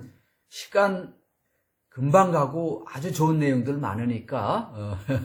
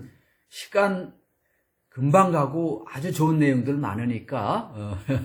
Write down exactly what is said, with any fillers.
시간 금방 가고 아주 좋은 내용들 많으니까 어.